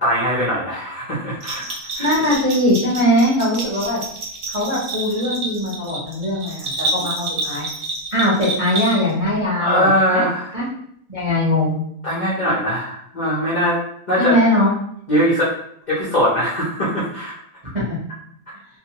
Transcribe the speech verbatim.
ตายง่ายไปหน่อยน่าจะดีใช่ไหมเรารู้สึกว่าแบบเขาแบบปูเรื่องดีมาตลอดทั้งเรื่องเลยแต่พอมาตอนสุดท้ายอ้าวเป็นอาญาอย่างง่ายยาวอะยังไงงงตายง่ายไปหน่อยนะไม่น่าน่าจะเยอะอีกสักเอพิโซดนะ